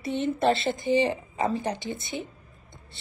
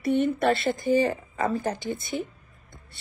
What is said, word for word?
দিন তার সাথে আমি কাটিয়েছি।